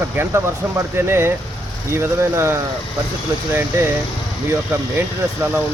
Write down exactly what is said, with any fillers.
గంట వర్షం పడితేనే ఈ విధమైన పరిస్థితులు వచ్చినాయంటే మీ యొక్క మెయింటెనెన్స్ ఎలా